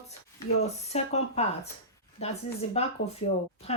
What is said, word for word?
your second part, that is the back of your